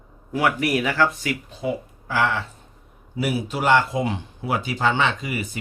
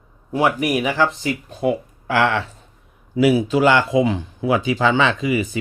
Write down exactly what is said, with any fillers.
งวดนี้นะครับสิบหกอ่าหนึ่งตุลาคมงวดที่ผ่านมาคือ